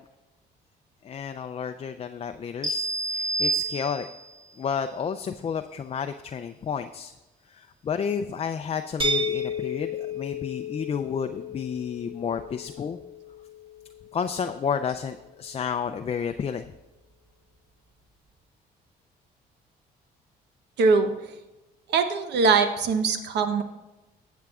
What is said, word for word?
and are larger than life leaders. It's chaotic, but also full of dramatic turning points. But if I had to live in a period, maybe either would be more peaceful. Constant war doesn't sound very appealing. True, adult life seems calm,